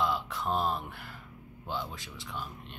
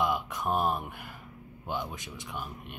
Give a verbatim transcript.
Uh, Kong. Well, I wish it was Kong. Yeah.